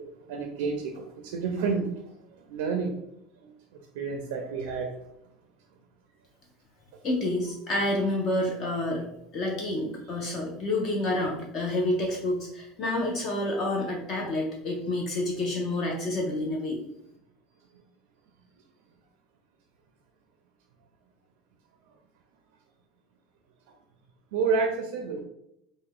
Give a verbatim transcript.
and engaging. It's a different learning experience that we had. It is. I remember uh, looking, uh, sorry, looking around uh, heavy textbooks. Now it's all on a tablet. It makes education more accessible in a way. More accessible.